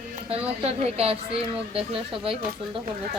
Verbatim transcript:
আমি মুখটা ঢেকে আসছি, মুখ দেখলে সবাই পছন্দ করবে।